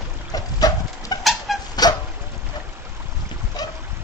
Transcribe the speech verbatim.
(no speech)